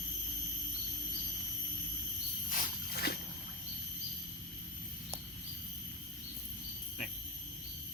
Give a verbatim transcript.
(no speech)